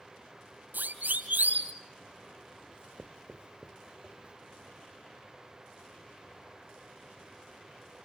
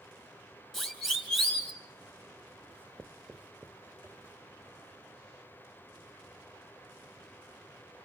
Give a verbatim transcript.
(no speech)